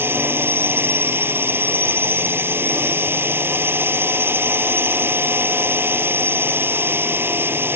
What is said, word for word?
(no speech)